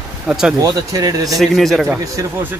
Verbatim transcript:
अच्छा जी, बहुत अच्छे रेट देते हैं सिग्नेचर का, सिर्फ और सिर्फ